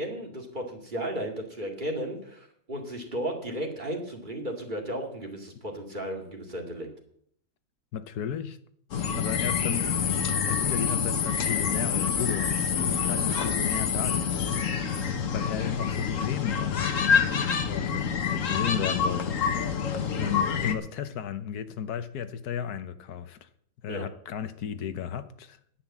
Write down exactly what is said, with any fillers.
das Potenzial dahinter zu erkennen und sich dort direkt einzubringen, dazu gehört ja auch ein gewisses Potenzial und ein gewisser Intellekt. Natürlich, aber erst dann ist ja die Adressaktive mehr oder Judo. Das ist also mehr da ist, weil er einfach so die Leben werden wollte. Und was Tesla angeht zum Beispiel, hat sich da ja eingekauft. Er ja. hat gar nicht die Idee gehabt,